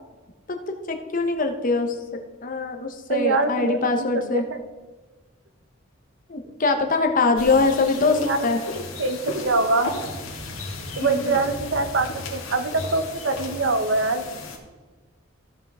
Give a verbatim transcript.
तो तो चेक क्यों नहीं करती है उससे, अ, उससे यार आईडी पासवर्ड से? क्या पता हटा दियो, ऐसा भी तो हो यार सकता है। चेंज तो किया होगा, वही तो यार शायद पासवर्ड अभी तक तो उसने कर ही दिया होगा यार।